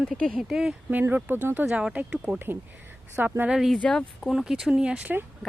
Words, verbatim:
থেকে হেঁটে main road পর্যন্ত যাওয়াটা একটু কঠিন, সো আপনারা রিজার্ভ কোনো কিছু নিয়ে আসলে